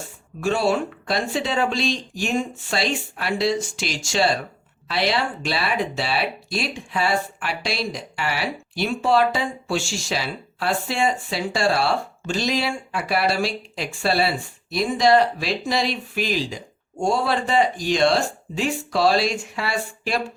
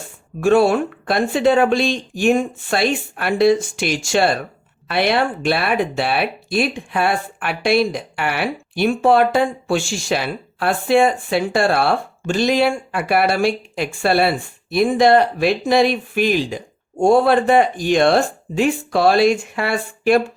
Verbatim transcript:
grown considerably in size and stature. I am glad that it has attained an important position as a center of brilliant academic excellence in the veterinary field. Over the years, this college has kept